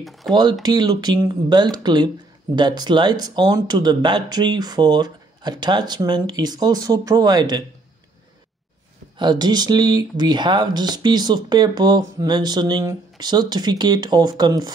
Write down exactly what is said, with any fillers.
quality looking belt clip that slides onto the battery for attachment is also provided. Additionally, we have this piece of paper mentioning certificate of conformity